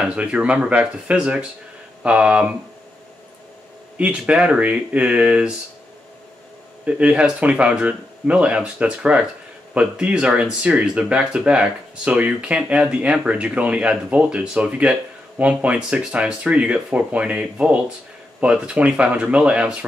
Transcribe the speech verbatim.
So if you remember back to physics, um, each battery is, it has twenty-five hundred milliamps, that's correct, but these are in series, they're back to back, so you can't add the amperage, you can only add the voltage. So if you get one point six times three, you get four point eight volts, but the twenty-five hundred milliamps